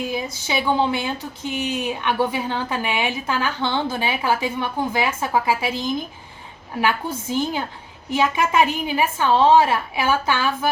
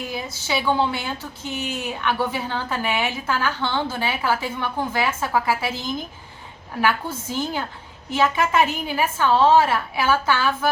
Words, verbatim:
E chega um momento que a governanta Nelly está narrando, né, que ela teve uma conversa com a Catherine na cozinha, e a Catherine, nessa hora, ela estava